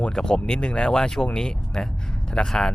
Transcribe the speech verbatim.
มูลกับผมนิดนึงนะว่าช่วงนี้นะธนาคาร